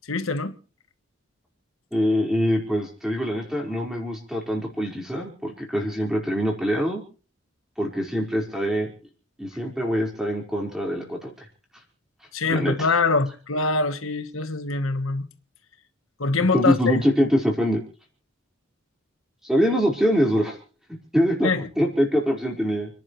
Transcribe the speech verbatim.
¿Sí viste, no? Y, y, pues te digo la neta, no me gusta tanto politizar porque casi siempre termino peleado, porque siempre estaré y siempre voy a estar en contra de la cuatro T, la Siempre, neta. claro, claro, sí, sí, haces bien, hermano. ¿Por quién Entonces, pues votaste? mucha gente se ofende. Pues había dos opciones, bro. Yo de la Sí. cuatro T, ¿qué otra opción tenía?